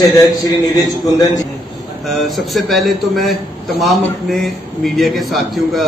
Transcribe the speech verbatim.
श्री नीरज कुंदन जी, सबसे पहले तो मैं तमाम अपने मीडिया के साथियों का